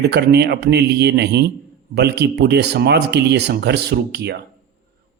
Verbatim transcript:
अम्बेडकर ने अपने लिए नहीं बल्कि पूरे समाज के लिए संघर्ष शुरू किया